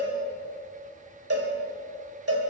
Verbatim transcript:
(no speech)